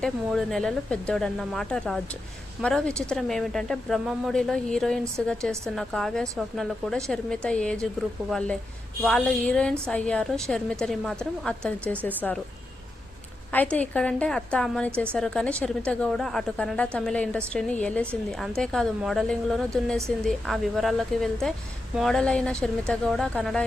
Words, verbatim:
అంటే మూడు నెలలు పెద్దోడన్నమాట రాజు. మరో విచిత్రం ఏమిటంటే బ్రహ్మముడిలో హీరోయిన్స్గా చేస్తున్న కావ్య, స్వప్నలు కూడా షర్మిత ఏజ్ గ్రూప్ వాళ్ళే. వాళ్ళు హీరోయిన్స్ అయ్యారు, షర్మితని మాత్రం అత్తని చేసేసారు. అయితే ఇక్కడంటే అత్త అమ్మని చేశారు, కానీ షర్మిత గౌడ అటు కన్నడ తమిళ ఇండస్ట్రీని ఏలేసింది. అంతేకాదు మోడలింగ్లోనూ దున్నేసింది. ఆ వివరాల్లోకి వెళ్తే మోడల్ అయిన షర్మిత గౌడ కన్నడ